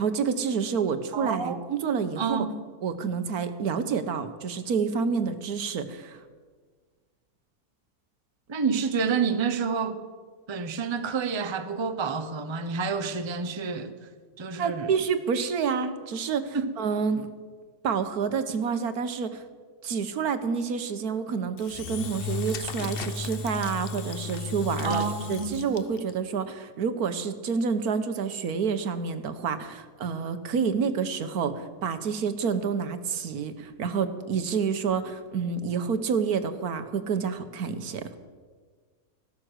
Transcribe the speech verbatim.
然后这个其实是我出来工作了以后，嗯我可能才了解到就是这一方面的知识。那你是觉得你那时候本身的课业还不够饱和吗？你还有时间去，就那必是须不是呀，只是嗯饱和的情况下，但是挤出来的那些时间，我可能都是跟同学约出来去吃饭啊，或者是去玩儿了。就是其哦实我会觉得说，如果是真正专注在学业上面的话，呃，可以那个时候把这些证都拿齐，然后以至于说，嗯，以后就业的话会更加好看一些。